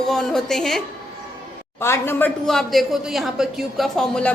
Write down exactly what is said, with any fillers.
On होते हैं। Part number two आप देखो तो यहाँ पर क्यूब का फॉर्मूला